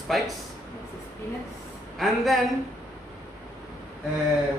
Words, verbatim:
spikes. This is penis. And then uh,